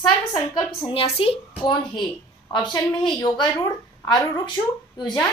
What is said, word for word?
सर्व संकल्प सन्यासी कौन है? ऑप्शन में है योगारूढ़, आरुरुक्षु, युजान